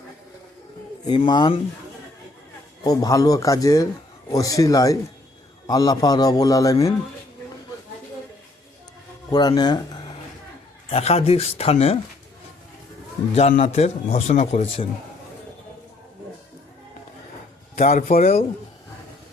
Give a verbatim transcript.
ঈমান ও ভালো কাজের ওসিলায় আল্লাহ পাক রব্বুল আলামিন কোরআনে একাধিক স্থানে জান্নাতের ঘোষণা করেছেন। তারপরেও